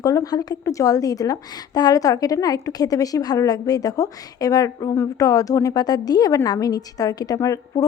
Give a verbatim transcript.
করলাম, হালকা একটু জল দিয়ে দিলাম, তাহলে তরকারিটা না একটু খেতে বেশি ভালো লাগবে। এই দেখো এবার ধনে পাতা দিয়ে এবার নামিয়ে নিচ্ছি। তরকারিটা আমার পুরো